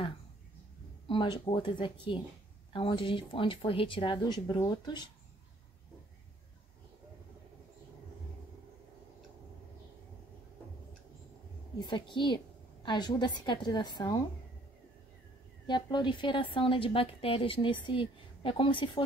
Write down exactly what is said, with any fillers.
umas gotas aqui, onde, a gente, onde foi retirado os brotos. Isso aqui ajuda a cicatrização e a proliferação, né, de bactérias nesse... É como se fosse